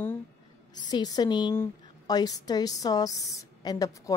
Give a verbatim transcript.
seasoning, oyster sauce, and of course